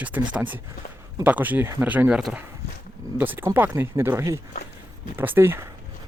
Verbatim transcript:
частини станції. Ну, також і мережевий інвертор досить компактний, недорогий і простий.